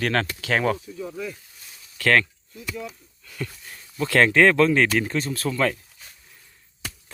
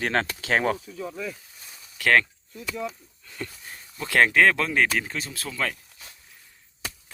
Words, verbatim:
ดินนั่นแข็งบ่สุดยอดเลยแข็งสุดยอดบ่แข็งเด้เบิ่งนี่ดินคือชุ่มๆไว้